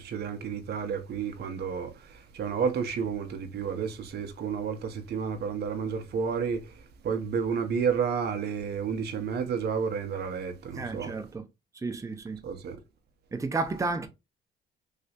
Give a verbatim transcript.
Succede anche in Italia qui quando, cioè una volta uscivo molto di più, adesso se esco una volta a settimana per andare a mangiare fuori, poi bevo una birra alle undici e mezza, già vorrei andare a letto, non eh, so. certo, sì, sì, sì. So se... E ti capita anche